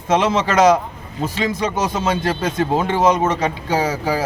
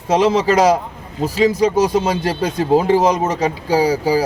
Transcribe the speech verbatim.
స్థలం అక్కడ ముస్లింస్ల కోసం అని చెప్పేసి బౌండరీ వాల్ కూడా